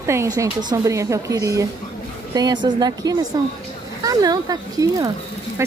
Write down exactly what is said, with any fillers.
Tem, gente, a sombrinha que eu queria. Tem essas daqui, mas são... Ah, não, tá aqui, ó. Vai